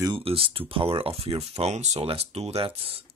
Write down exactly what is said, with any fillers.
do is to power off your phone, so let's do that.